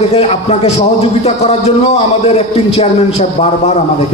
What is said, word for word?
আপনাকে সহযোগিতা করার জন্য আমাদের অ্যাক্টিং চেয়ারম্যান সাহেব বারবার আমাদেরকে